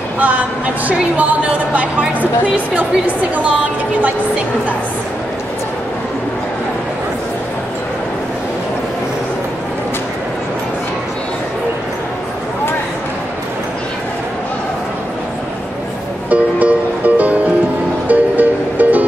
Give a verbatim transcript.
Um, I'm sure you all know them by heart, so please feel free to sing along if you'd like to sing with us.